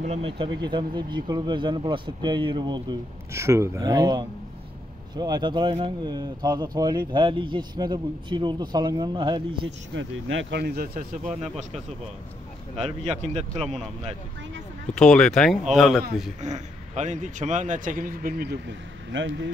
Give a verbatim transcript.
Mektebe getemizde bir yıkılıp özlerini bulaştırdığı yeri oldu. Şu da. Ya, şu Aytadaray'la e, taze tuvalet her iyi geçmedi. Bu üç yıl oldu salınlarına her iyi geçmedi. Ne kanalizasyası var ne başkası var. Her bir yakındattılar ona bunu. Bu tuvaletin devletliği. Hani indi kime ne çekimizi bilmiyorduk bu. Ne indi